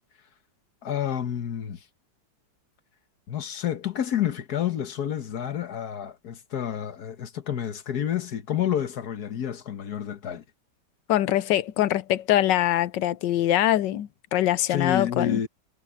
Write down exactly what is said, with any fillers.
Am, no sé, ¿tú qué significados le sueles dar a esta, esto que me describes y cómo lo desarrollarías con mayor detalle? Con, refe- con respecto a la creatividad eh, relacionado Sí, con...